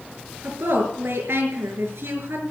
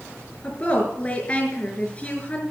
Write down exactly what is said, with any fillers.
A boat lay anchored a few hundred